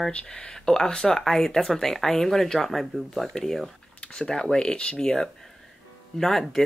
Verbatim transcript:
Oh, also, I that's one thing. I am going to drop my boob vlog video. So that way it should be up. Not this